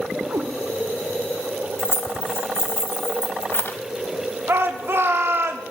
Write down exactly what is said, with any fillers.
(no speech)